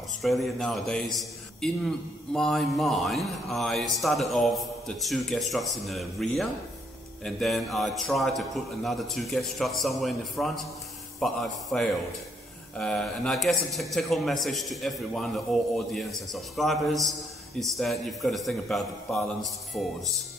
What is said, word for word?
Australia nowadays. In my mind, I started off the two gas struts in the rear, and then I tried to put another two gas struts somewhere in the front, but I failed. Uh, and I guess a take-home message to everyone, the all audience and subscribers, is that you've got to think about the balanced force.